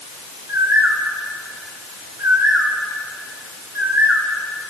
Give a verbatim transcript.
(no speech)